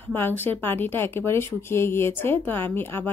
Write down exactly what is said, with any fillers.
মাংসের পানিটা একেবারে শুকিয়ে গিয়েছে। তো আমি আবার